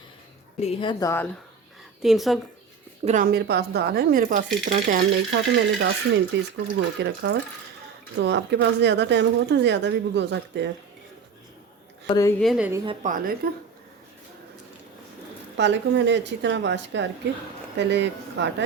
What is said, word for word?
ली है दाल, तीन सौ ग्राम मेरे पास दाल है। मेरे पास इतना टाइम नहीं था तो मैंने दस मिनट इसको भिगो के रखा हुआ। तो आपके पास ज़्यादा टाइम हो तो ज़्यादा भी भिगो सकते हैं। और ये लेनी है पालक। पालक को मैंने अच्छी तरह वॉश करके पहले काटा